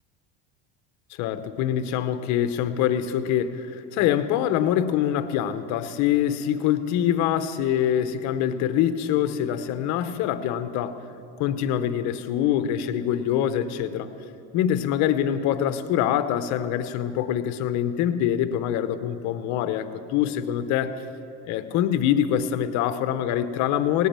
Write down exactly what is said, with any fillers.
Certo, quindi diciamo che c'è un po' il rischio che sai, è un po' l'amore come una pianta, se si coltiva, se si cambia il terriccio, se la si annaffia, la pianta continua a venire su, cresce rigogliosa, eccetera. Mentre se magari viene un po' trascurata, sai, magari sono un po' quelle che sono le intemperie, poi magari dopo un po' muore. Ecco, tu secondo te, ehm, condividi questa metafora magari tra l'amore